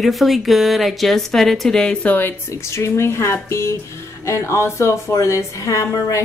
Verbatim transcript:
beautifully good. I just fed it today, so it's extremely happy. And also for this hammer right